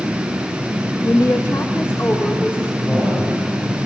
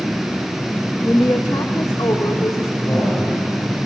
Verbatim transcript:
When the attack was over, his